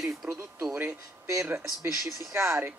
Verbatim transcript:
il produttore per specificare